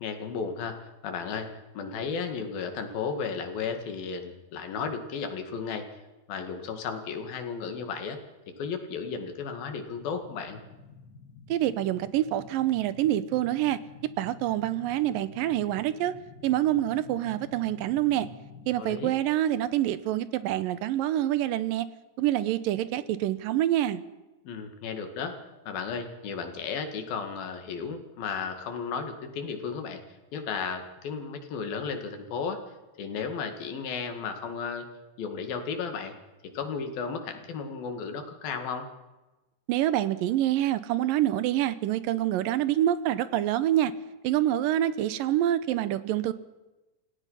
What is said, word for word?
Nghe cũng buồn ha. Mà bạn ơi, mình thấy á, nhiều người ở thành phố về lại quê thì lại nói được cái giọng địa phương ngay, mà dùng song song kiểu hai ngôn ngữ như vậy á, thì có giúp giữ gìn được cái văn hóa địa phương tốt không bạn? Cái việc mà dùng cả tiếng phổ thông nè, rồi tiếng địa phương nữa ha, giúp bảo tồn văn hóa này bạn khá là hiệu quả đó chứ. Vì mỗi ngôn ngữ nó phù hợp với từng hoàn cảnh luôn nè. Khi mà Có về lý. quê đó thì nói tiếng địa phương giúp cho bạn là gắn bó hơn với gia đình nè, cũng như là duy trì cái giá trị truyền thống đó nha. Ừm, nghe được đó. Mà bạn ơi, nhiều bạn trẻ á, chỉ còn ờ, hiểu mà không nói được cái tiếng địa phương các bạn, nhất là cái mấy cái người lớn lên từ thành phố á, thì nếu mà chỉ nghe mà không ờ, dùng để giao tiếp á bạn, thì có nguy cơ mất hẳn cái môn ngôn ngữ đó có cao không? Nếu bạn mà chỉ nghe ha, mà không có nói nữa đi ha, thì nguy cơ ngôn ngữ đó nó biến mất là rất là lớn đó nha. Vì ngôn ngữ á, nó chỉ sống á, khi mà được dùng thực